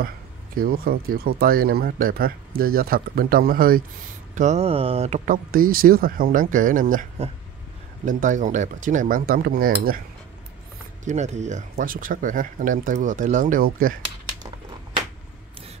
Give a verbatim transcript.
kiểu kiểu khâu tay anh em ha, đẹp ha. Da, da thật bên trong nó hơi có uh, tróc tróc tí xíu thôi, không đáng kể anh em nha. Lên tay còn đẹp. Chiếc này bán tám trăm ngàn nha. Chiếc này thì uh, quá xuất sắc rồi ha. Anh em tay vừa tay lớn đều ok.